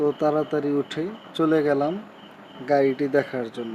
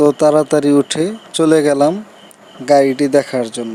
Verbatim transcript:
তো তাড়াতাড়ি উঠে চলে গেলাম গাড়িটি দেখার জন্য।